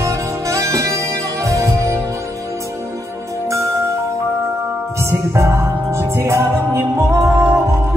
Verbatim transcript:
Всегда жить рядом не мог.